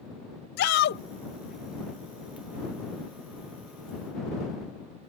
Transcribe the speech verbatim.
Go!